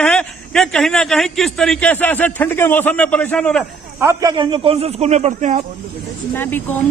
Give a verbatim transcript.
हैं कि कहीं ना कहीं किस तरीके से ऐसे ठंड के मौसम में परेशान हो रहा है। आप क्या कहेंगे, कौन से स्कूल में पढ़ते हैं आप? मैं बीकॉम